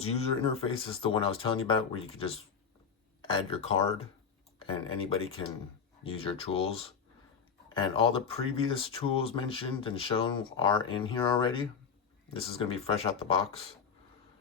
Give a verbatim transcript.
user interface is the one I was telling you about, where you can just add your card and anybody can use your tools. And all the previous tools mentioned and shown are in here already. This is going to be fresh out the box.